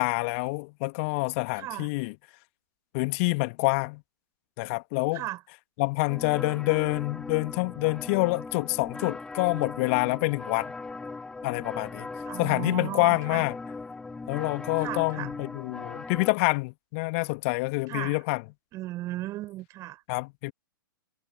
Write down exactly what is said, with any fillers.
าแล้วแล้วก็สถานที่ค่ะพื้นที่มันกว้างนะครับแล้วค่ะลำพังอืจะเดินเดินเดินท่องเดินเที่ยวละจุดสองจุดก็หมดเวลาแล้วไปหนึ่งวันอะไรประมาณนี้อ๋อสถานที่มันกว้างมาค่ะกแล้วเราก็ค่ะต้องค่ะไปดูพิพิธภัณฑ์น่าน่าสนใจก็คือพิค่ะพิธภัณฑ์อืมค่ะครับ